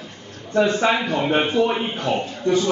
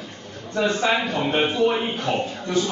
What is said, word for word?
这三桶的多一口就是。